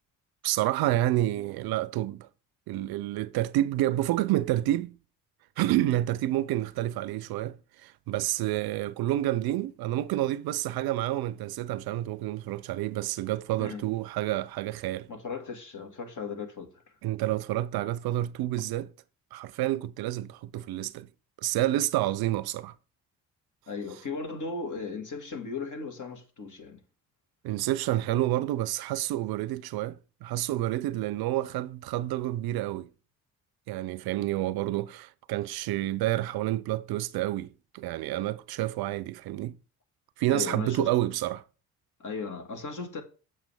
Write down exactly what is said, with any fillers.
بصراحة يعني لا توب. ال- ال- الترتيب جاب بفكك من الترتيب. الترتيب ممكن نختلف عليه شوية، بس آه، كلهم جامدين. انا ممكن اضيف بس حاجة معاهم انت نسيتها، مش عارف انت ممكن ما اتفرجتش عليه، بس جاد فاذر امم اتنين حاجة حاجة خيال. ما اتفرجتش ما اتفرجتش على ذا جاد فوزر. انت لو اتفرجت على جاد فاذر اتنين بالذات، حرفيا كنت لازم تحطه في الليستة دي، بس هي لستة عظيمة بصراحة. ايوه، في برضه انسبشن بيقولوا حلو بس انا ما شفتوش يعني. انسبشن حلو برضو، بس حاسه اوفر ريتد شوية، حاسه اوفر ريتد لان هو خد خد ضجة كبيرة قوي. يعني فاهمني، هو برضو ما كانش داير حوالين بلوت تويست قوي، يعني انا كنت شايفه عادي فاهمني. في ناس ايوه انا حبته شفت. قوي بصراحة. ايوه اصلا شفت